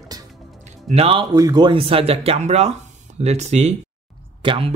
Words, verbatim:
Now we'll go inside the camera. Let's see camera.